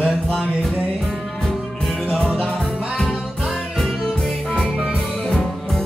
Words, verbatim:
Then like a day, you know that